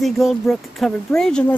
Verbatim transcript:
the Goldbrook Covered Bridge, and let's